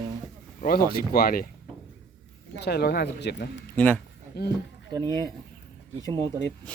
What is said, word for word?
ร้อยหกสิบกว่าดิใช่ร้อยห้าสิบเจ็ดนะนี่นะตัวนี้กี่ชั่วโมงต่อลิตร